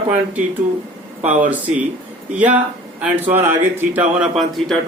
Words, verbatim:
point T to power सी या and so on आगे theta one upon theta